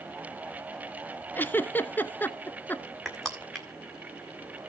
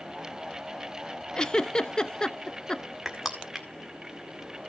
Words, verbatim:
(no speech)